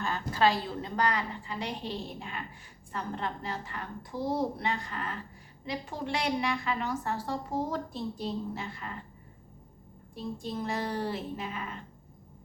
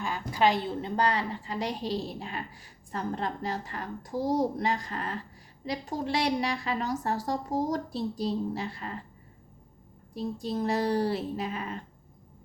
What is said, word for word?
นะคะใครอยู่ในบ้านนะคะได้เฮนะคะสำหรับแนวทางทูบนะคะได้พูดเล่นนะคะน้องสาวโซ่พูดจริงๆนะคะจริงๆเลยนะคะ